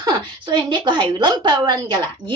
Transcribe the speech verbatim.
所以呢個係 number one 噶啦。